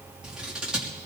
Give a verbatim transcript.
(no speech)